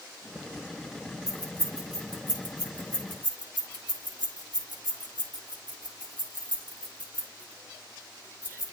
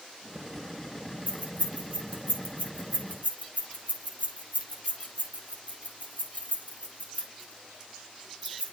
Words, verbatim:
(no speech)